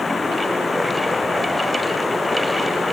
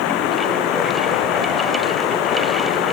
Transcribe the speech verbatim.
(no speech)